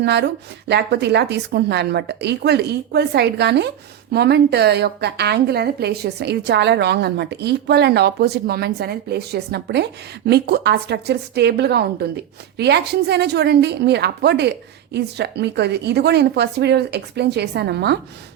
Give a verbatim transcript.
లేకపోతే ఇలా తీసుకుంటున్నారు అనమాట. ఈక్వల్ ఈక్వల్ సైడ్ గానే మొమెంట్ యొక్క యాంగిల్ అనేది ప్లేస్ చేస్తున్నారు. ఇది చాలా రాంగ్ అనమాట. ఈక్వల్ అండ్ ఆపోజిట్ మొమెంట్స్ అనేది ప్లేస్ చేసినప్పుడే మీకు ఆ స్ట్రక్చర్ స్టేబుల్ గా ఉంటుంది. రియాక్షన్స్ అయినా చూడండి, మీరు అప్వర్డ్ ఈ మీకు ఇది కూడా నేను ఫస్ట్ వీడియో ఎక్స్ప్లెయిన్ చేశానమ్మా.